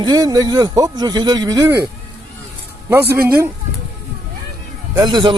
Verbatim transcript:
Ne güzel, hop jokeyler gibi değil mi? Nasıl bindin? Elde salla.